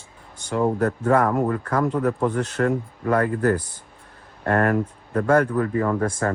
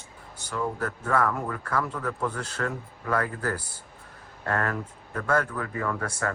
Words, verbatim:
So that drum will come to the position like this, and the belt will be on the center.